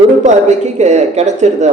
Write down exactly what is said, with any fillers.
ஒரு பார்வைக்கு கிடைச்சிருது.